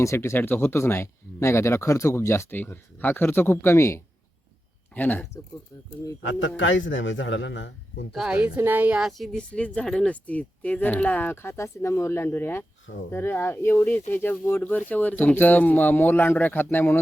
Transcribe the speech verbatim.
इन्सेक्टिसाइडचं होतच नाही नाही का, त्याला खर्च खूप जास्त आहे. हा खर्च खूप कमी आहे है ना. आता काहीच नाही म्हणजे झाडाला ना काहीच नाही, अशी दिसलीच झाडं नसती. ते जर खात असतील ना मोर लांडोऱ्या तर एवढीच ह्याच्या बोटभरच्या वर. तुमचं मोर लांडोऱ्या खात नाही म्हणून